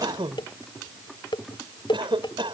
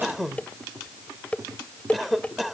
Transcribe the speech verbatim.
(no speech)